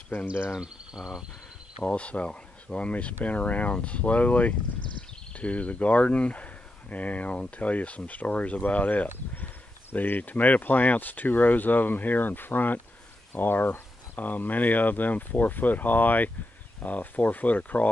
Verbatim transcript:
been done uh, also. So let me spin around slowly to the garden and I'll tell you some stories about it. The tomato plants, two rows of them here in front, are uh, many of them four foot high, uh, four foot across.